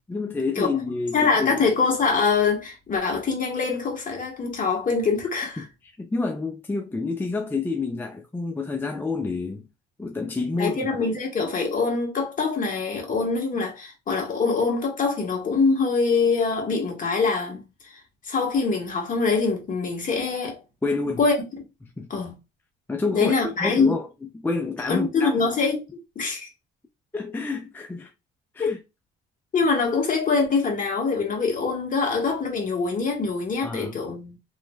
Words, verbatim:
Nhưng mà thế thì Kiểu chắc là các thầy cô sợ bảo thi nhanh lên không sợ các cháu quên kiến thức. nhưng mà thi kiểu như thi gấp thế thì mình lại không có thời gian ôn để tận chín Đấy, môn. thế là mình sẽ kiểu phải ôn cấp tốc này, ôn nói chung là gọi là ôn ôn cấp tốc thì nó cũng hơi ờ, bị một cái là sau khi mình học xong đấy thì mình sẽ Quên luôn. quên. Ờ, Nói chung không đấy phải là quên hết đúng cái không, quên cũng tám mươi phần tức là trăm nó sẽ, nhưng mà nó cũng sẽ quên đi phần nào tại vì nó bị ôn gấp, gấp nó bị nhồi nhét nhồi nhét để Ờ, kiểu